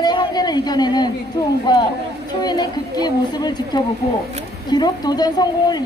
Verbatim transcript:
함께는 이전에는 투혼과 초인의 극기의 모습을 지켜보고 기록 도전 성공을